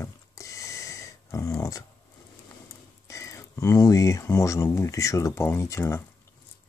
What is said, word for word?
Вот. Ну и можно будет еще дополнительно